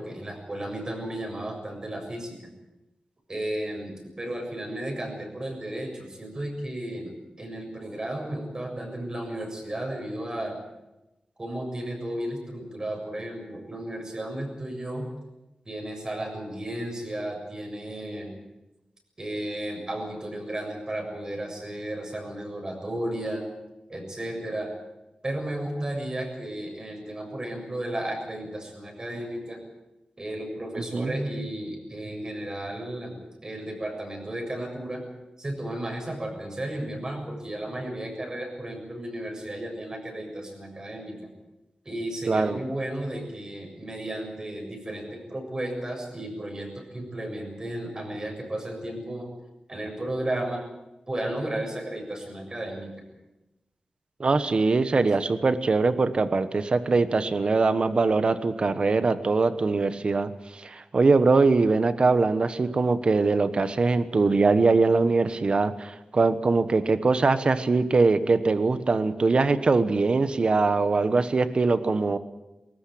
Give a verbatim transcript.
En la escuela a mí también me llamaba bastante la física. Eh, pero al final me decanté por el derecho. Siento de que en el pregrado me gusta bastante la universidad debido a cómo tiene todo bien estructurado. Por ejemplo, la universidad donde estoy yo tiene salas de audiencia, tiene eh, auditorios grandes para poder hacer salones de oratoria, etcétera. Pero me gustaría que en el tema, por ejemplo, de la acreditación académica, eh, los Ujú. profesores y en general el departamento de Canatura se tomen más esa parte en serio, mi hermano, porque ya la mayoría de carreras, por ejemplo, en mi universidad ya tienen la acreditación académica. Y sería muy Claro. bueno de que mediante diferentes propuestas y proyectos que implementen a medida que pasa el tiempo en el programa, puedan lograr esa acreditación académica. No, sí, sería súper chévere porque aparte esa acreditación le da más valor a tu carrera, a toda tu universidad. Oye, bro, y ven acá hablando así como que de lo que haces en tu día a día ahí en la universidad, cua- como que qué cosas haces así que, que te gustan. ¿Tú ya has hecho audiencia o algo así estilo como